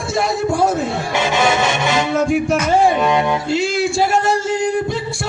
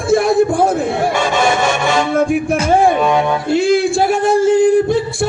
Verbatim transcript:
ಭಾವನೆ ಇಲ್ಲದಿದ್ದರೆ ಈ ಜಗದಲ್ಲಿ ಭಿಕ್ಷ